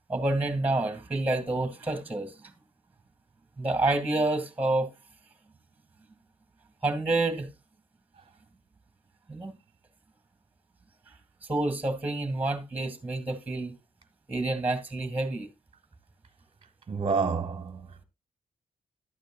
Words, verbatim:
abundant now and feel like the old structures. The ideas of hundred, you know, souls suffering in one place make the field area naturally heavy. Wow.